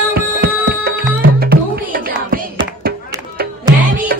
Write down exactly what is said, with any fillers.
(no speech)